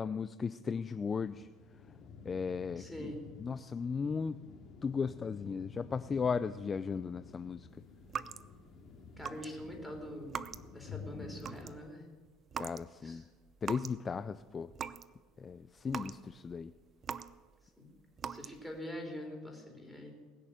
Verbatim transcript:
a música Strange World. É, Sim. Nossa, muito gostosinha. Já passei horas viajando nessa música. Cara, o instrumental do, dessa banda é surreal, né, velho? Cara, assim, três guitarras, pô. É sinistro isso daí. Sim. Você fica viajando, parceiro, e aí?